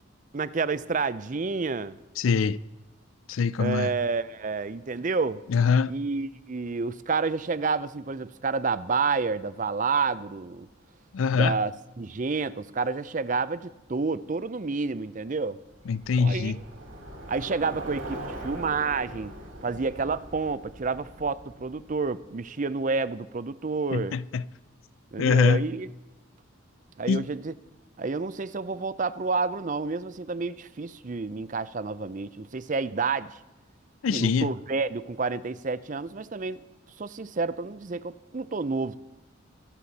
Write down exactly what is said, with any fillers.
naquela estradinha, Sei, sei como é. é, é, entendeu? Aham. E, e os caras já chegavam assim, por exemplo, os caras da Bayer, da Valagro, Aham. da Singenta, os caras já chegavam de touro, touro no mínimo, entendeu? Então aí, Entendi. aí chegava com a equipe de filmagem, fazia aquela pompa, tirava foto do produtor, mexia no ego do produtor, entendeu? Aham. Aí, aí eu E, já, di- aí eu não sei se eu vou voltar pro agro, não. Mesmo assim, tá meio difícil de me encaixar novamente. Não sei se é a idade. Sim, não imagina. sou velho com quarenta e sete anos, mas também sou sincero para não dizer que eu não tô novo